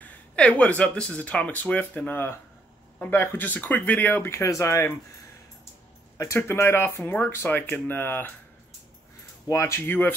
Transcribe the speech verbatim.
Hey, what is up? This is Atomic Swift, and uh, I'm back with just a quick video because I'm I took the night off from work so I can uh, watch a U F